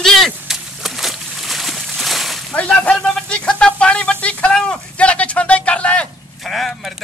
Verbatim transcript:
जी पहला फिर मैं वड्डी खत्ता पानी वड्डी खलाऊं जेड़ा कुछ होंदा ही कर ले है मर्द